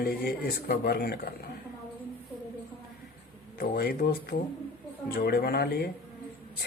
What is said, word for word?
लीजिए इसका वर्ग निकालना है। तो वही दोस्तों जोड़े बना लिए।